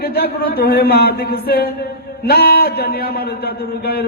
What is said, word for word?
জাগ্রত হয়ে মা দেখেছে, না জানি আমার জাদুর গায়ের